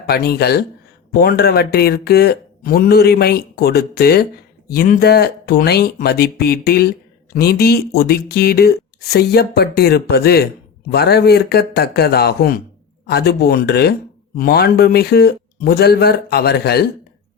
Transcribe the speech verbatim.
பணிகள் போன்றவற்றிற்கு முன்னுரிமை கொடுத்து இந்த துணை மதிப்பீட்டில் நிதி ஒதுக்கீடு செய்யப்பட்டிருப்பது வரவேற்கத்தக்கதாகும். அதுபோன்று மாண்புமிகு முதல்வர் அவர்கள்